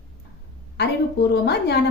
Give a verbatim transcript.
அறிவுபூர்வமா ஞான